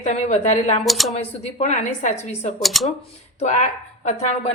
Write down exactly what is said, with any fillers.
તમે વધારે લાંબો સમય સુધી પણ આને સાચવી શકો છો। તો આ અથાણું